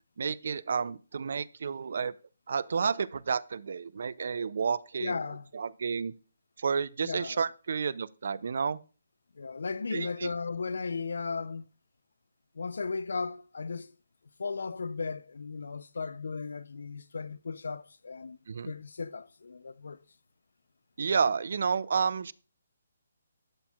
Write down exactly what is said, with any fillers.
Make it um to make you uh, uh, to have a productive day. Make a walking, Yeah, jogging for just a yeah, short period of time. You know, yeah. Like me, like maybe uh, when I um, once I wake up, I just fall off from bed and you know start doing at least twenty push-ups and mhm. thirty sit-ups. You know, that works. Yeah, you know, um,